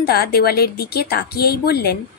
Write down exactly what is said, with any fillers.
দা দেওয়ালের দিকে তাকিয়েই বললেন,